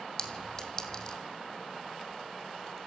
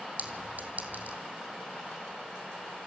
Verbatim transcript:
(no speech)